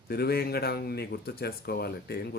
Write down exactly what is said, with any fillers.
తిరువేంగడాన్ని గుర్తు చేసుకోవాలంటే ఏం